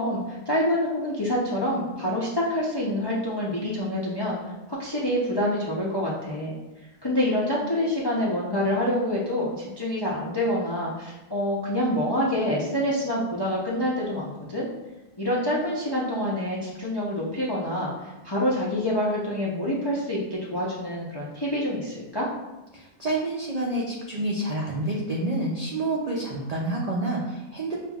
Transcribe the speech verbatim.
짧은 홍보 기사처럼 바로 시작할 수 있는 활동을 미리 정해두면 확실히 부담이 적을 것 같아. 근데 이런 짜투리 시간에 뭔가를 하려고 해도 집중이 잘 안 되거나, 어, 그냥 멍하게 에스엔에스만 보다가 끝날 때도 많거든? 이런 짧은 시간 동안에 집중력을 높이거나 바로 자기 개발 활동에 몰입할 수 있게 도와주는 그런 팁이 좀 있을까? 짧은 시간에 집중이 잘 안 될 때는 심호흡을 잠깐 하거나